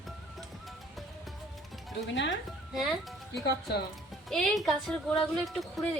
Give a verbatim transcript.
রুবিনা, হ্যাঁ কি করছো? এই গাছের গোড়াগুলো একটু খুঁড়ে